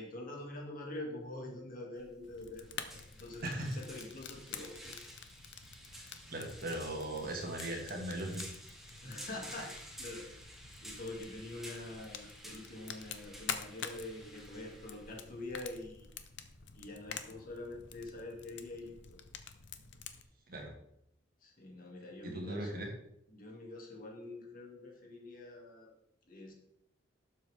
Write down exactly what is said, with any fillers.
Y todo el rato mirando para arriba como, ay, ¿dónde va a pegar? ¿Dónde va a pegar? Entonces, siento que incluso el que claro, pero eso me haría dejarme el otro. Claro, y como que tenía una, una, una manera de, de poder prolongar tu vida y, y ya no es como solamente saber qué día y listo. Claro. Sí, no, mira, yo... ¿Y tú qué crees? Yo en mi caso igual creo que preferiría... Es,